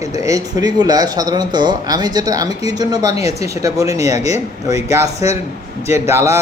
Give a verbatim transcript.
কিন্তু এই ছুরিগুলা সাধারণত আমি যেটা আমি কি জন্য বানিয়েছি সেটা বলিনি আগে। ওই গাছের যে ডালা